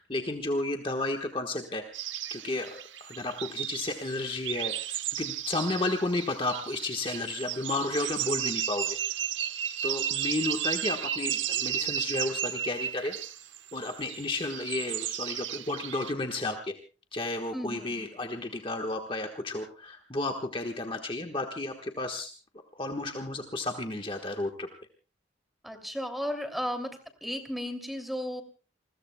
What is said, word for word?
लेकिन जो ये दवाई का कॉन्सेप्ट है, क्योंकि अगर आपको किसी चीज़ से एलर्जी है, क्योंकि सामने वाले को नहीं पता आपको इस चीज़ से एलर्जी, आप बीमार हो जाओगे, आप बोल भी नहीं पाओगे। तो मेन होता है कि आप अपनी मेडिसिन जो है वो सारी कैरी करें और अपने इनिशियल ये सॉरी जो इम्पोर्टेंट डॉक्यूमेंट्स हैं आपके, चाहे वो कोई भी आइडेंटिटी कार्ड हो आपका या कुछ हो, वो आपको कैरी करना चाहिए। बाकी आपके पास ऑलमोस्ट ऑलमोस्ट आपको सब ही मिल जाता है रोड ट्रिप पे। अच्छा और अ, मतलब एक मेन चीज़ जो